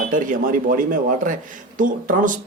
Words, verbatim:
water ही हमारी body में water है, तो ट्रांसपोर्ट